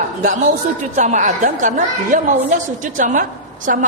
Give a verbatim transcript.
Nggak mau sujud sama Adam karena dia maunya sujud sama sama